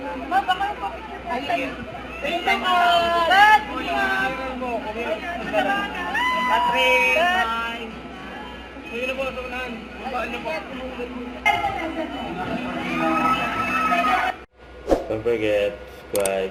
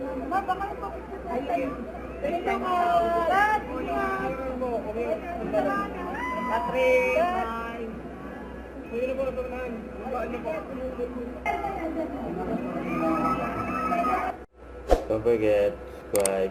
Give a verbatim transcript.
Don't forget, subscribe,